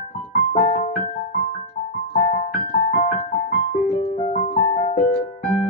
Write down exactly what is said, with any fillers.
(no speech)